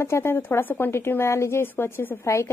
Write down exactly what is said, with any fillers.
चाहते हैं तो थोड़ा सा क्वांटिटी में बना लीजिए। इसको अच्छे से फ्राई